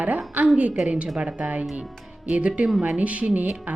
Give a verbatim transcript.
అంగీకరించబడతాయి. ఎదుటి మనిషిని